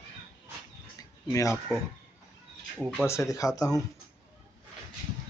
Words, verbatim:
मैं आपको ऊपर से दिखाता हूँ।